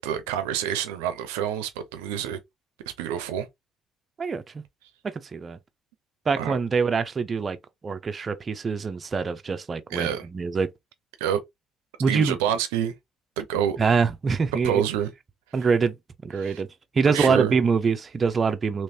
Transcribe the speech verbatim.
the conversation around the films, but the music is beautiful. I got you. I could see that. Back uh, when they would actually do like orchestra pieces instead of just like yeah. music. Yep. Would Steve you Jablonsky, the GOAT uh, composer. Underrated. Underrated. He does For a lot sure. of B movies. He does a lot of B movies.